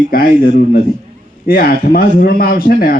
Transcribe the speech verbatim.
કાંઈ જરૂર નથી. એ આઠમા ધોરણમાં આવશે ને